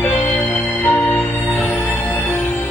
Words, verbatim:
(no speech)